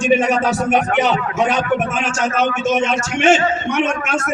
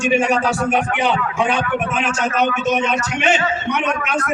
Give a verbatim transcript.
लगातार संघर्ष किया और आपको बताना चाहता हूं कि दो हज़ार छह में मानव अधिकार